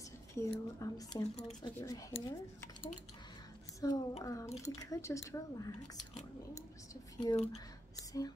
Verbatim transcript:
a few um, samples of your hair, okay? So um, if you could just relax for me, just a few samples.